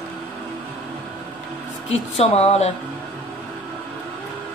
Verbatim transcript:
Schizzo male.